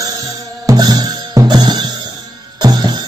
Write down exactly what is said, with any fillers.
(no speech)